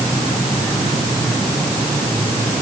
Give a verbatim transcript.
(no speech)